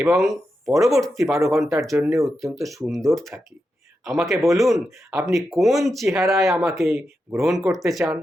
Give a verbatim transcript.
এবং পরবর্তী বারো ঘন্টার জন্য অত্যন্ত সুন্দর থাকি। আমাকে বলুন আপনি কোন চেহারায় আমাকে গ্রহণ করতে চান।